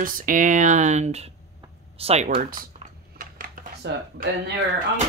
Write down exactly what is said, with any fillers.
and sight words. So, and they're, um,